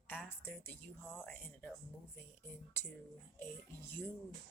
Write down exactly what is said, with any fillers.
After the U-Haul, I ended up moving into a